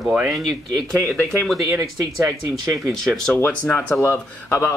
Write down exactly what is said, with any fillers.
And you, it came, they came with the N X T Tag Team Championship, so what's not to love about